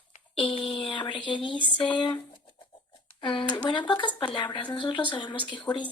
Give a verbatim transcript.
Y a ver qué dice. Mm, bueno, en pocas palabras, nosotros sabemos que jurisdicción